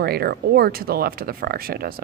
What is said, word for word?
numerator or to the left of the fraction, it doesn't